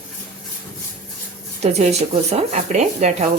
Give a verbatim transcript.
તો જોઈ શકો છો આપણે ગાંઠા